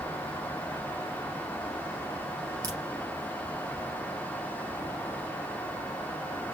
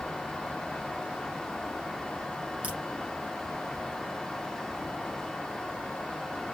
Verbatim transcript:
(no speech)